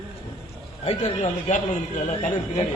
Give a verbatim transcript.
ஹைட்டா இருக்கு அந்த கேப்ல நிக்கல தலைவர் பின்னாடி